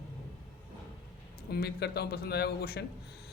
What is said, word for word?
उम्मीद करता हूँ पसंद आया वो क्वेश्चन।